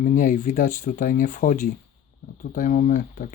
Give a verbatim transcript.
mniej widać, tutaj nie wchodzi. No tutaj mamy tak